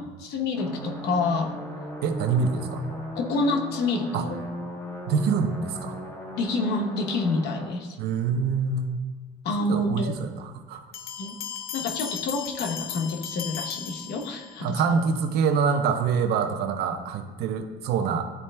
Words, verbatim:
ナッツミルクとか。え、何ミルクですか？ココナッツミルク。あ、できるんですか？できま、できるみたいです。へー。あの、美味しそうやな。なんかちょっとトロピカルな感じがするらしいですよ。柑橘系のなんかフレーバーとかなんか入ってるそうな